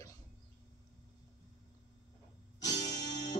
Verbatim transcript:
(no speech)